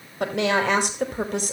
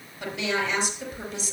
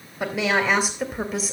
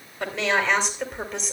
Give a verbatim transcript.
But may I ask the purpose